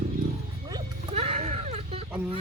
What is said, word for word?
อืม